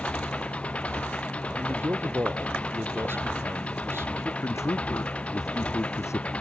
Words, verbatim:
In the build of all, the Exhaustion Sun is super duper with include the shipping.